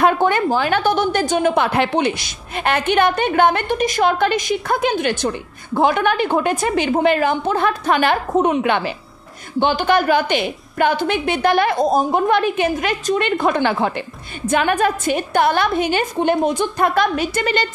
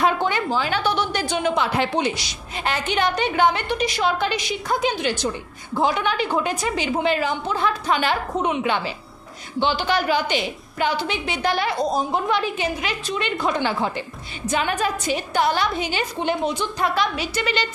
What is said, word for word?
উদ্ধার করে ময়না তদন্তের জন্য পাঠায় পুলিশ। একই রাতে গ্রামের দুটি সরকারি শিক্ষা কেন্দ্রে চুরি। ঘটনাটি ঘটেছে বীরভূমের রামপুরহাট থানার খুরুন গ্রামে। গতকাল রাতে প্রাথমিক বিদ্যালয় ও অঙ্গনওয়াড়ি কেন্দ্রে চুরির ঘটনা ঘটে। জানা যাচ্ছে তালা ভেঙে স্কুলে মজুদ থাকা মিড ডে মিলের